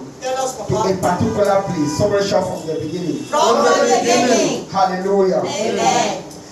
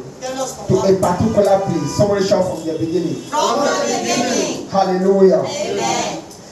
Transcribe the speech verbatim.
Tell us, Papa. In a particular place. Somebody shout from the beginning. From the beginning. Hallelujah. Amen.